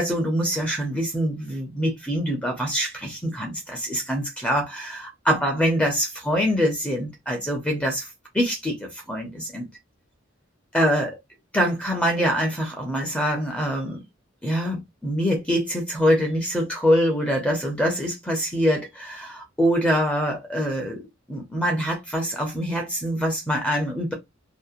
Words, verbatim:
Also, du musst ja schon wissen, w mit wem du über was sprechen kannst, das ist ganz klar. Aber wenn das Freunde sind, also wenn das richtige Freunde sind, äh, dann kann man ja einfach auch mal sagen, ähm: „Ja, mir geht's jetzt heute nicht so toll“ oder „das und das ist passiert“ oder, äh, m man hat was aufm Herzen, was man einem über